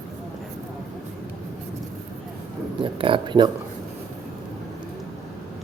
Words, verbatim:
อากาศพี่น้อง